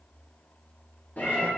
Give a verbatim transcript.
(no speech)